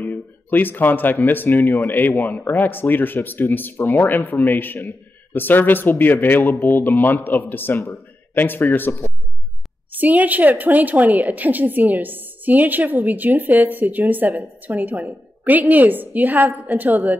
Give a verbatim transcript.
you, please contact Miz Nuno in A one or ask leadership students for more information. The service will be available the month of December. Thanks for your support. Senior Trip twenty twenty, attention seniors. Senior Trip will be June fifth to June seventh, twenty twenty. Great news! You have until the